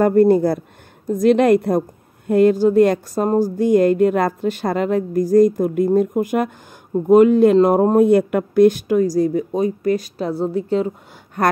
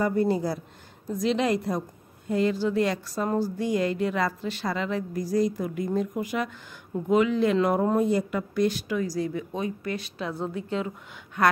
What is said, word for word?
vinegar যেটাই থাক এর যদি এক চামচ দিয়ে এইটা রাত্রে সারা রাত ভিজেই তো ডিমের খোসা গললে নরম হয়ে একটা পেস্ট হয়ে যাবে ওই পেস্টটা যদি কেউ